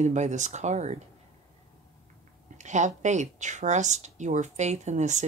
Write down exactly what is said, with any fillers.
by this card. Have faith. Trust your faith in this situation.